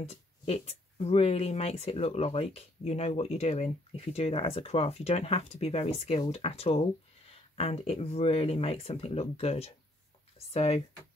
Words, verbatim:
it really makes it look like you know what you're doing if you do that as a craft. You don't have to be very skilled at all, and it really makes something look good. So